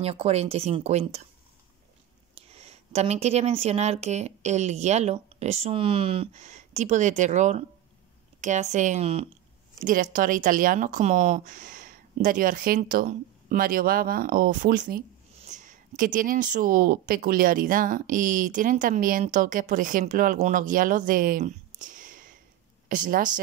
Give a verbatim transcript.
años cuarenta y cincuenta. También quería mencionar que el giallo es un tipo de terror que hacen directores italianos como Dario Argento, Mario Bava o Fulci, que tienen su peculiaridad y tienen también toques, por ejemplo, algunos giallos de slasher